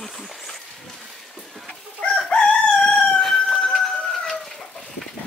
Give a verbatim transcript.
(no speech)